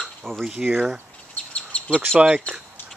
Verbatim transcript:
over here. Looks like